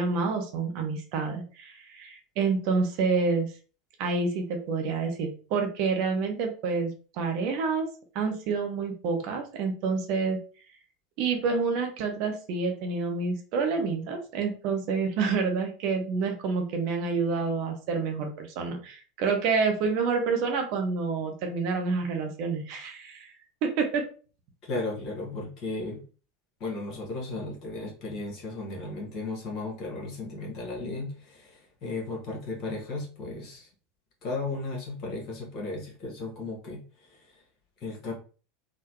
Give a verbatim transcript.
llamados son amistades. Entonces, ahí sí te podría decir, porque realmente, pues, parejas han sido muy pocas, entonces, y pues unas que otras sí he tenido mis problemitas, entonces la verdad es que no es como que me han ayudado a ser mejor persona. Creo que fui mejor persona cuando terminaron esas relaciones. Claro, claro, porque, bueno, nosotros al tener experiencias donde realmente hemos amado que lo sentimental a alguien eh, por parte de parejas, pues cada una de esas parejas se puede decir que son como que el